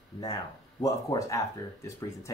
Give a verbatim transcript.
now. Well, of course, after this presentation.